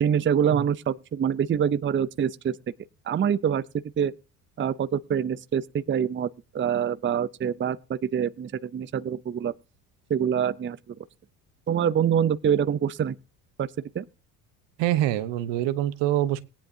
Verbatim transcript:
এই নেশাগুলো মানুষ সব মানে বেশিরভাগই ধরে হচ্ছে স্ট্রেস থেকে। আমারই তো ভার্সিটিতে কত ফ্রেন্ড স্ট্রেস থেকে এই মদ আহ, বা হচ্ছে বাদ বাকি যে নেশা নেশা দ্রব্য গুলা সেগুলা নেওয়া শুরু করছে। তোমার বন্ধু বান্ধব কেউ এরকম করছে নাকি ভার্সিটিতে? হ্যাঁ হ্যাঁ বন্ধু, এরকম তো অবশ্যই